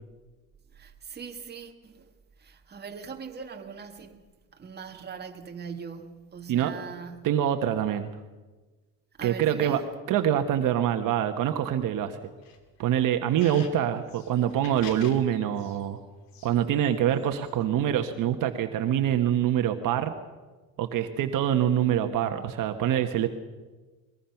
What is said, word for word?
Sí, sí. A ver, deja pienso en alguna así más rara que tenga yo. O Si no, sea, tengo otra también, a que ver, creo que, dime. va- creo que es bastante normal, va, conozco gente que lo hace. Ponele, a mí me gusta cu- cuando pongo el volumen o cuando tiene que ver cosas con números, me gusta que termine en un número par o que esté todo en un número par. O sea, ponele,